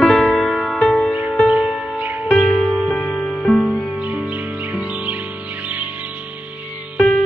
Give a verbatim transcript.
(no speech)